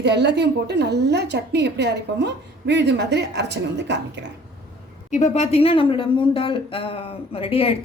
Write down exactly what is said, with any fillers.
இது எல்லாத்தையும் போட்டு நல்லா சட்னி எப்படி அரைப்போமோ விழுது மாதிரி அரைச்சனை வந்து காமிக்கிறேன். இப்போ பார்த்தீங்கன்னா நம்மளோட மூண்டால் ரெடி ஆகிடுச்சு.